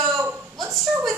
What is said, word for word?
So let's start with